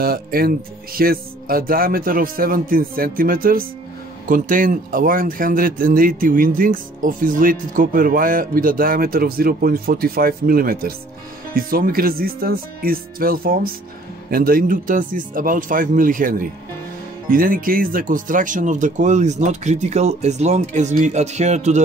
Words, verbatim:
uh, and has a diameter of seventeen centimeters, contain one hundred eighty windings of insulated copper wire with a diameter of zero point four five millimeters. Its ohmic resistance is twelve ohms and the inductance is about five millihenry. In any case, the construction of the coil is not critical as long as we adhere to the